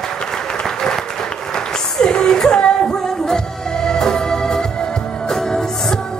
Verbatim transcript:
Secret with me.